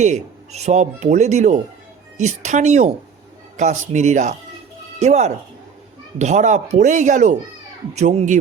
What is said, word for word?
সব বলে দিল স্থানীয় কাশ্মীরিরা। এবার ধরা পড়েই গেল জঙ্গি